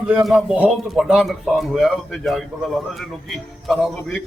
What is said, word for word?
ਦੇ ਨਾਲ ਬਹੁਤ ਵੱਡਾ ਨੁਕਸਾਨ ਹੋਇਆ। ਉੱਥੇ ਜਾ ਕੇ ਪਤਾ ਲੱਗਦਾ ਜਿਹੜੇ ਲੋਕੀ ਘਰਾਂ ਤੋਂ ਵੇਖ